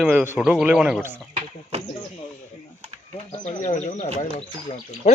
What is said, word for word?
ছোট গুলো মনে করছো